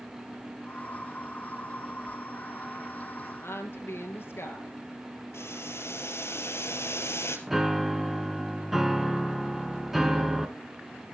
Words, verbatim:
and to be in the sky.